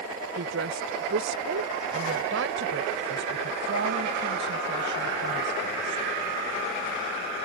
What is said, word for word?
He dressed briskly and went back to breakfast with a frowning concentration on his face.